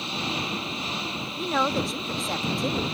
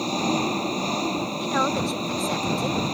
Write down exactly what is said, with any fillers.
You know that you've accepted too.